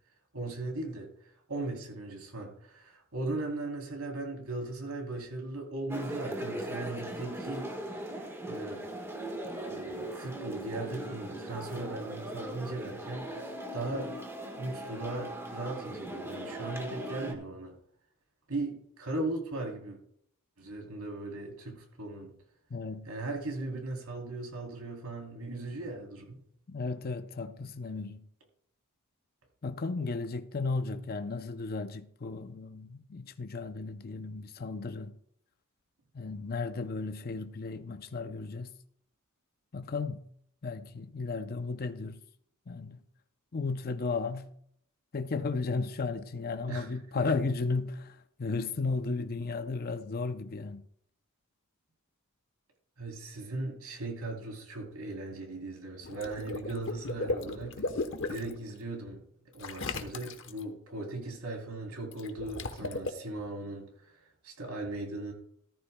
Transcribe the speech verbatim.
on sene değil de on beş sene öncesi falan. O dönemler mesela ben Galatasaray başarılı olmadığı halde mesela ligdeki e, futbol, diğer takımın transfer haberlerini falan incelerken daha mutlu, daha rahat inceliyorum. Yani şu an öyle gelmiyor bana. Bir kara bulut var gibi üzerinde böyle Türk futbolunun. Evet. Yani herkes birbirine sallıyor, saldırıyor falan. Bir üzücü ya durum. Evet evet haklısın Emir. Bakalım gelecekte ne olacak yani nasıl düzelecek bu iç mücadele diyelim bir saldırı. E, nerede böyle fair play maçlar göreceğiz? Bakalım. Belki ileride umut ediyoruz. Yani umut ve dua tek yapabileceğimiz şu an için yani ama bir para gücünün ve hırsın olduğu bir dünyada biraz zor gibi yani. Ay, sizin şey kadrosu çok eğlenceliydi izlemesi. Ben hani bir Galatasaraylı olarak direkt izliyordum o maçları. Bu Portekiz tayfanın çok olduğu zaman Simeone'un, işte Almeida'nın